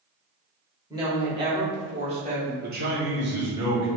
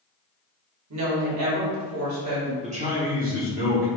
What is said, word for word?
No one had ever before spoken The Chinese use milk